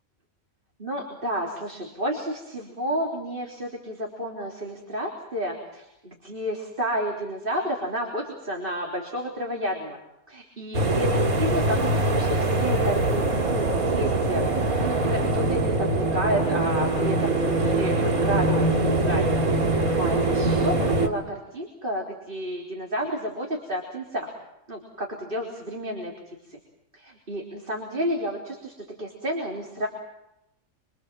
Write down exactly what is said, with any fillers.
Ну да, слушай, больше всего мне все-таки запомнилась иллюстрация, где стая динозавров, она охотится на большого травоядного. И при этом видно, как они вообще все координируют действия. Ну, например, кто-то из них отвлекает, а при этом другие разом отвлекают. А еще была картинка, где динозавры заботятся о птенцах. Ну, как это делают современные птицы. И на самом деле я вот чувствую, что такие сцены, они сразу